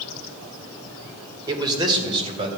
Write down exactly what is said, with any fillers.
It was this, Mister Bud.